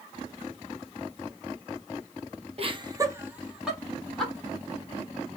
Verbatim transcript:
(no speech)